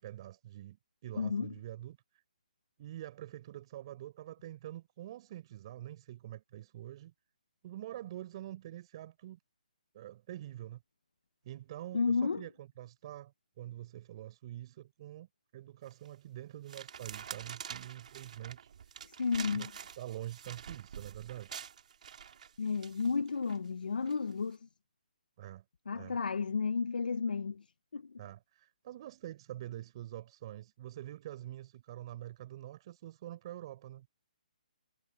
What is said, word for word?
pedaço de pilastra de Uhum. viaduto, e a Prefeitura de Salvador estava tentando conscientizar, eu nem sei como é que está isso hoje, os moradores a não terem esse hábito é, terrível, né? Então, eu só queria Uhum. contrastar, quando você falou a Suíça, com a educação aqui dentro do nosso país, sabe? Que, infelizmente, não Sim, está longe de ser a Suíça, não é verdade? é muito longe, anos-luz É, é, atrás, né? Infelizmente. é. Mas gostei de saber das suas opções. Você viu que as minhas ficaram na América do Norte e as suas foram para a Europa, né?